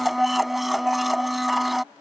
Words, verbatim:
(no speech)